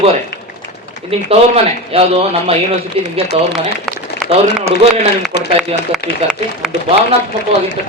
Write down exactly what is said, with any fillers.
ನಿಮ್ ತವ್ರ ಮನೆ ಯಾವುದು ನಮ್ಮ ಯೂನಿವರ್ಸಿಟಿ ನಿಮ್ಗೆ ತವ್ರ ಮನೆ, ತವ್ರಿನ ಉಡುಗೊರೆನ ನಿಮ್ಗೆ ಕೊಡ್ತಾ ಇದೀವಿ ಅಂತ ಸ್ವೀಕರಿಸಿ ಒಂದು ಭಾವನಾತ್ಮಕವಾಗಿ